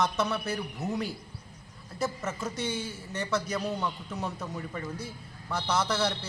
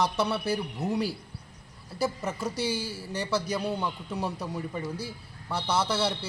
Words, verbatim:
అత్తమ్మ పేరు భూమి. అంటే ప్రకృతి నేపథ్యము మా కుటుంబంతో ముడిపడి ఉంది. మా తాతగారి పేరు